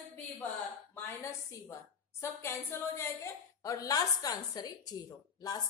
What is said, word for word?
B bar minus सी बार सब cancel हो जाएंगे और last answer is zero. Last